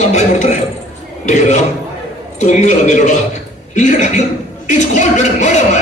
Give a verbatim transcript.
ಸಂಪಾದನೆ ಮಾಡ್ತಾರೆ. ದೇವರ ತೊಂದರೆ ಇಟ್ಸ್ ಕಾಲ್ಡ್ ಮರ್ಡರ್.